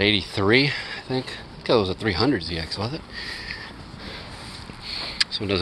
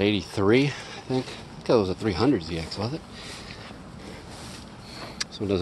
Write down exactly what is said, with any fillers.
eighty-three, I think. I think that was a three hundred Z X, was it? Someone doesn't